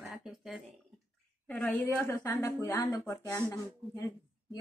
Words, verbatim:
para que ustedes, pero ahí Dios los anda cuidando porque andan